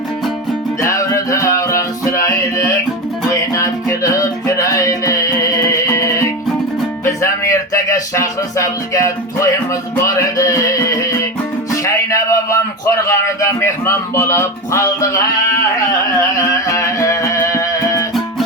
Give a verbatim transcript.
ዳብረ ተባብራን ስራ ይልቅ ወይናት ክልህት ክዳ ይልቅ በዛሜር ተገሻ ክርሳብ ዝጋት ቶይ mızbarıdık Şayna babam korganıda mehman bolup kaldık